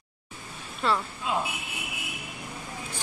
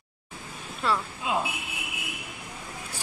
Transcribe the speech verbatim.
हाँ